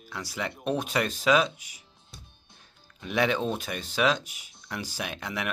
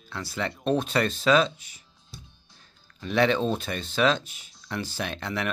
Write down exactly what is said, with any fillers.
and select auto search and let it auto search and say, and then